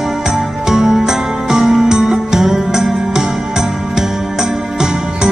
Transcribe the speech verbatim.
(no speech)